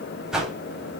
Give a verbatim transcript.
(no speech)